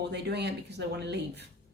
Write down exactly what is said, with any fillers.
or they're doing it because they want to leave.